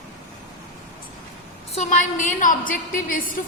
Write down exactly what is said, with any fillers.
So my main objective is to